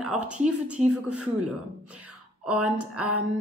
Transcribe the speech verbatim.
auch tiefe, tiefe Gefühle. Und ähm,